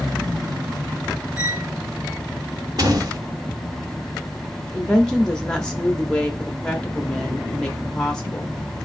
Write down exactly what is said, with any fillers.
Invention does not smooth the way for the practical man and make it possible.